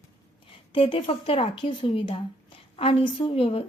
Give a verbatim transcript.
तेथे फक्त राखीव सुविधा आणि सुव्यव